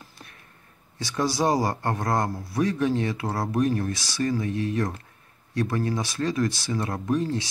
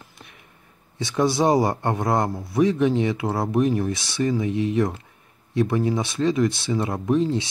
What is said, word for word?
И сказала Аврааму: выгони эту рабыню и сына ее, ибо не наследует сын рабыни